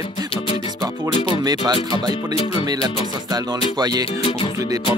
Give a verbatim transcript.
Ma pris des squares pour les paumés, pas le travail pour les diplômés. La peur s'installe dans les foyers. On construit des